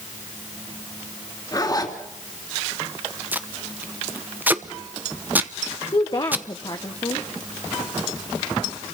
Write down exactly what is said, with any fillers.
Too bad, Kid Parkinson.